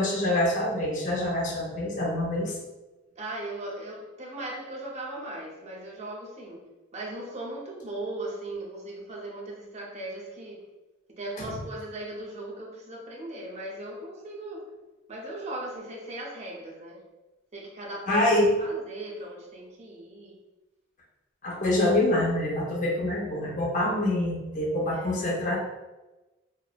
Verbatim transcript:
Gosta de jogar xadrez. Já jogaste xadrez alguma vez? Ah, eu, eu teve uma época que eu jogava mais, mas eu jogo sim. Mas não sou muito boa, assim, não consigo fazer muitas estratégias que, que tem algumas coisas ainda do jogo que eu preciso aprender. Mas eu consigo. Mas eu jogo, assim, sei, sei as regras, né? Sei que cada peça tem Ai, que fazer, pra onde tem que ir. ah, pois jogue mais, mulher, pra tu ver como é bom. É bom pra mente, é bom pra É, concentrar.